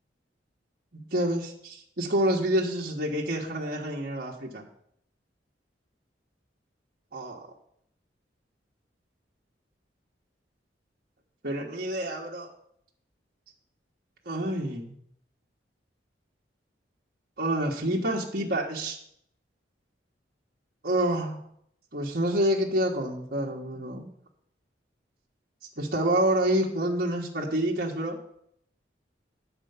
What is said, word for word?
Ya ves. Es como los vídeos esos de que hay que dejar de dar dinero a África. Ah, pero ni idea, bro. Ay. Oh, flipas, pipas. Oh, pues no sabía qué te iba a contar, bro. Estaba ahora ahí jugando unas partidicas, bro.